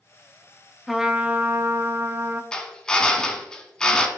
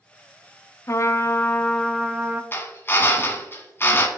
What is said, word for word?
(no speech)